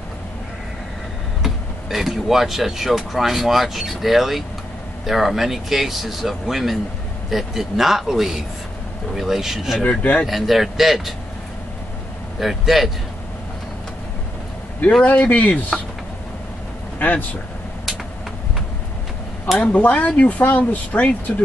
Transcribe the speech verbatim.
If you watch that show Crime Watch Daily, there are many cases of women that did not leave the relationship. And they're dead. And they're dead. They're dead. Dear Abies, answer. I am glad you found the strength to do